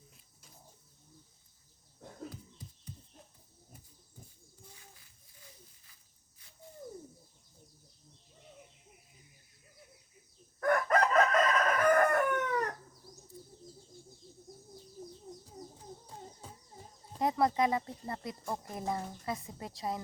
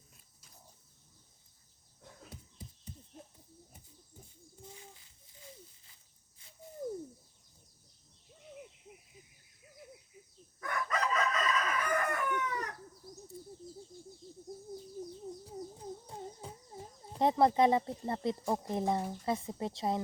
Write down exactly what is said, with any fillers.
Kahit magkalapit-lapit, okay lang. Kasi petsa